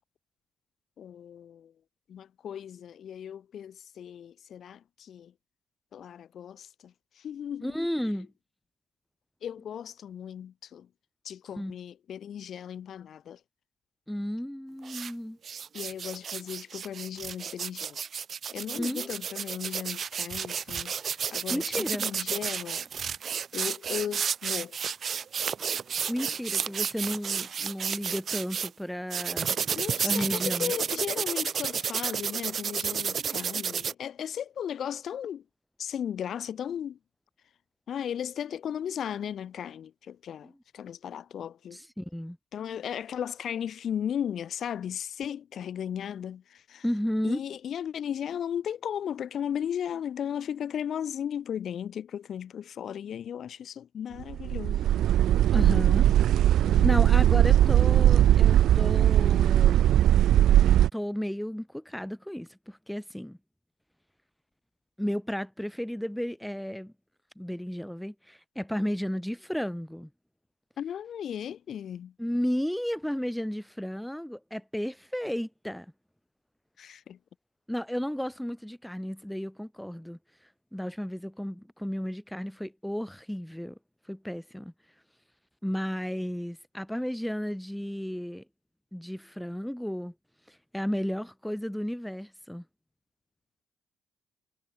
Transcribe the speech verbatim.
um- uma coisa, e aí eu pensei, será que Clara gosta? Hum, Eu gosto muito de hum, comer berinjela empanada. hum, E aí eu gosto de fazer, tipo, parmegiana de berinjela. Eu não ligo hum. tanto pra parmegiana de carne, assim. Agora, tipo, Mentira. berinjela, eu amo. Mentira que você não, não liga tanto pra parmegiana. Geralmente quando fazem, né, parmegiana de carne, é, é sempre um negócio tão sem graça, tão... Ah, eles tentam economizar, né, na carne, pra, pra ficar mais barato, óbvio. Sim. Então, é, é aquelas carnes fininhas, sabe? Seca, reganhada. Uhum. E, e a berinjela não tem como, porque é uma berinjela. Então, ela fica cremosinha por dentro e crocante por fora. E aí, eu acho isso maravilhoso. Aham. Não, agora eu tô, eu tô, tô meio encucada com isso, porque assim, meu prato preferido é, beri- é berinjela, vem? É parmegiana de frango. Ah, é? Minha parmegiana de frango é perfeita. Não, eu não gosto muito de carne, isso daí eu concordo. Da última vez eu com- comi uma de carne, foi horrível, foi péssima. Mas a parmegiana de, de frango é a melhor coisa do universo.